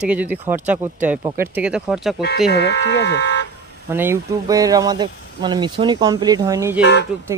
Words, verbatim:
থেকে যদি খরচা করতে হয়, পকেট থেকে তো খরচা করতেই হবে, ঠিক আছে। মানে ইউটিউবের আমাদের মানে মিশনই কমপ্লিট হয়নি যে ইউটিউব থেকে